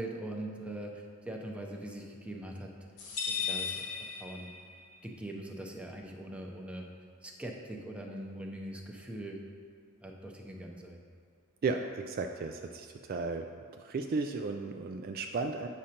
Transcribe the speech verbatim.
und äh, die Art und Weise, wie sie sich gegeben hat, hat da das Vertrauen gegeben, sodass er eigentlich ohne, ohne Skeptik oder ein mulmiges Gefühl äh, dorthin gegangen sei. Ja, exakt, ja, es hat sich total richtig und, und entspannt